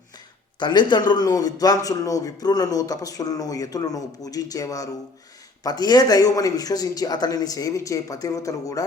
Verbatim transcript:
తల్లిదండ్రులను, విద్వాంసులను, విప్రులను, తపస్సులను, యతులను పూజించేవారు, పతియే దైవమని విశ్వసించి అతనిని సేవించే పతివ్రతలు కూడా